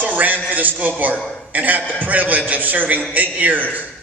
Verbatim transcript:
I ran for the school board and had the privilege of serving eight years